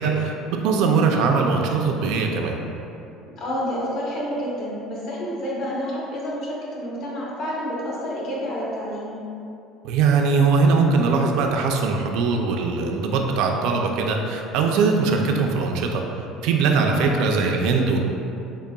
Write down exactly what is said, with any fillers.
بتنظم ورش عمل وأنشطة تطبيقية كمان. آه، دي أفكار حلوة جدًا، بس إحنا إزاي بقى نعرف إذا مشاركة المجتمع فعلًا بتأثّر إيجابي على التعليم؟ يعني هو هنا ممكن نلاحظ بقى تحسن الحضور والانضباط بتاع الطلبة كده، أو زيادة مشاركتهم في الأنشطة. في بلاد على فكرة زي الهند